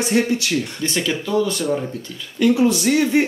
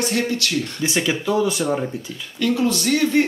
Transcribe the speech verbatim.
se repetir. Disse que todo se vai repetir. Inclusive